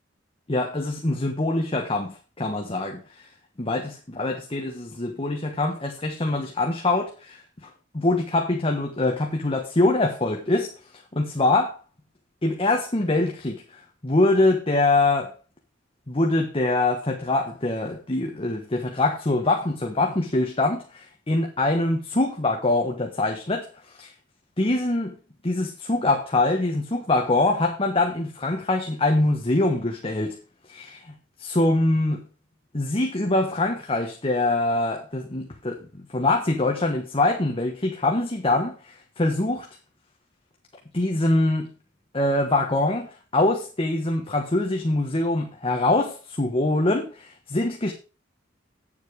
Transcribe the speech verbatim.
Ja, es ist 'n symbolischer Kampf, kann man sagen. Weit es weit es geht, ist es 'n symbolischer Kampf. Erst recht, wenn man sich anschaut, wo die Kapitalu äh, Kapitulation erfolgt ist. Und zwar im Ersten Weltkrieg wurde der wurde der Vertrag der die äh, der Vertrag zur Waffen zum Waffenstillstand in einem Zugwaggon unterzeichnet. Diesen dieses Zugabteil, diesen Zugwaggon hat man dann in Frankreich in ein Museum gestellt. Zum Sieg über Frankreich, der des de von Nazi-Deutschland im Zweiten Weltkrieg, haben sie dann versucht, diesen, äh, Waggon aus diesem französischen Museum herauszuholen, sind gesch